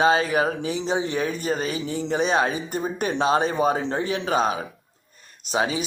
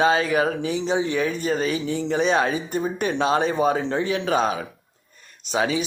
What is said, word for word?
விநாயகர் நீங்கள் எழுதியதை நீங்களே அழித்துவிட்டு நாளை வாருங்கள் என்றார். சனீஸ்வரன்